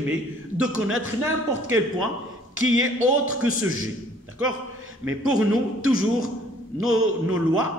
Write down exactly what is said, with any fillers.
de connaître n'importe quel point qui est autre que ce G. D'accord? Mais pour nous, toujours, nos, nos lois